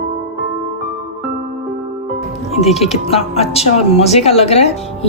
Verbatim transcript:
देखिए कितना अच्छा और मजे का लग रहा है।